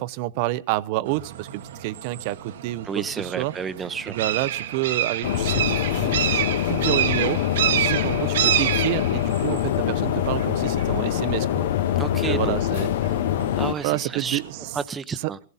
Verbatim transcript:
forcément parler à voix haute parce que peut-être quelqu'un qui est à côté ou quoi Oui, que c'est ce vrai. soit Bah oui, bien et sûr. ben, là, tu peux avec je sais je remplir le numéro, tu sais qu'en gros, tu peux écrire et du coup, en fait, la personne te parle comme si c'était en S M S, quoi. OK, Et donc voilà, c'est ah ouais, ça voilà, ça serait peut être des super pratique ça ça.